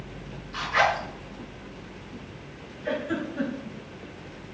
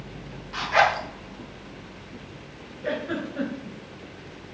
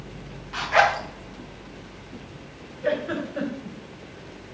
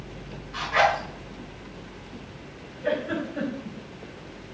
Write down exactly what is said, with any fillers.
(no speech)